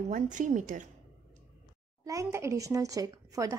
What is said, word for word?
one three meter. Applying the additional check for the